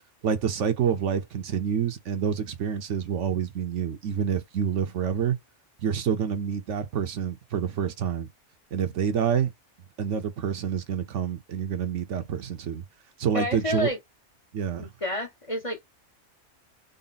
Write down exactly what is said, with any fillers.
Like the cycle of life continues, and those experiences will always be new. Even if you live forever, you're still gonna meet that person for the first time. And if they die, another person is gonna come, and you're gonna meet that person too. So like And the I feel joy, like yeah, death is like